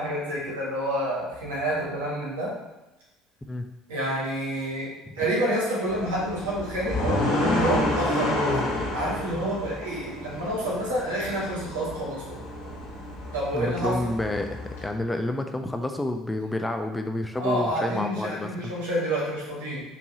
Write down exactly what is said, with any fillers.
حاجات زي كده اللي هو خناقات وكلام من ده. مم. يعني تقريبا يا اسطى كل ما حد من اصحابي اتخانق بيقعد متأخر. عارف اللي هو بقى ايه لما انا اوصل مثلا الاقي خناقه خلصت خلاص خلصوا. طب وايه اللي حصل؟ تلاقيهم ب- يعني اللي هم تلاقيهم خلصوا وبي- وبيلعبوا وبي- وبيشربوا اه شاي مع قاعدين بعض مش مثلا. بيشربوا شاي دلوقتي مش فاضيين.